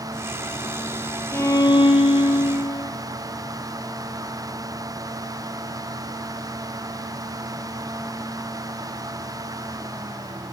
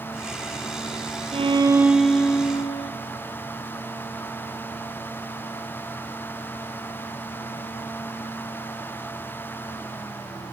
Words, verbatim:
(no speech)